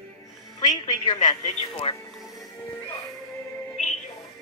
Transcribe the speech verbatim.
Please leave your message for